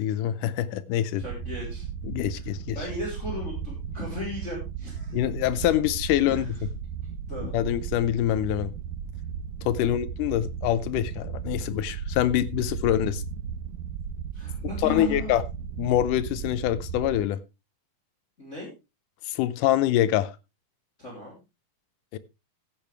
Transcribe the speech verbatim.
sekiz mi? Neyse. Çok geç. Geç geç geç. Ben yine skoru unuttum. Kafayı yiyeceğim. Yine, ya sen bir şeyle öndesin. Tamam. Ya dedim ki sen bildin ben bilemedim. Totali unuttum da altı beş galiba. Neyse boş. Sen bir, bir sıfır öndesin. Sultanı Yega. Mor ve Ötesi'nin şarkısı da var ya öyle. Ne? Sultanı Yega. Tamam.